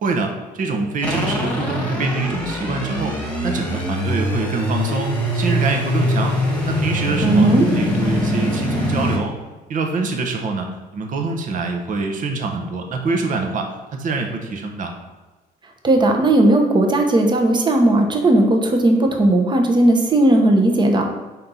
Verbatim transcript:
会的，这种非正式的互动会变成一种习惯之后，那整个团队会更放松，信任感也会更强。那平时的时候呢，可以多一些轻松交流，遇到分歧的时候呢，你们沟通起来也会顺畅很多。那归属感的话，它自然也会提升的。对的，那有没有国家级的交流项目啊，真的能够促进不同文化之间的信任和理解的？